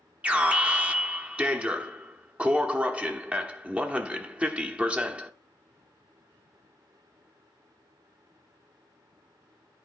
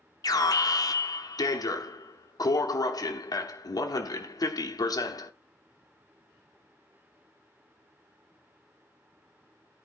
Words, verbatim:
Danger. Core corruption at one hundred fifty percent.